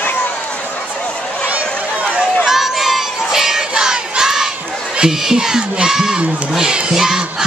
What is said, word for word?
The fifteen-yard penalty on the right.